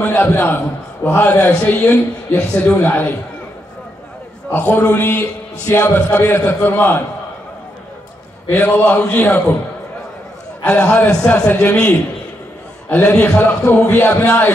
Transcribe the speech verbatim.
من أبنائهم، وهذا شيء يحسدون عليه. أقول لي شيابة قبيلة الثرمان بيض الله وجيهكم على هذا الساس الجميل الذي خلقته في أبنائكم.